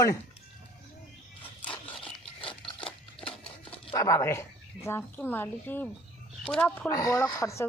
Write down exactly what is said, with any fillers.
बाबा रे जाकी माली की पूरा फुल बड़ खर्च